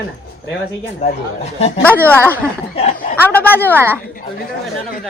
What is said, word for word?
બાજુવાળા આપડે બાજુવાળા